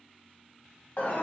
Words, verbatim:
(no speech)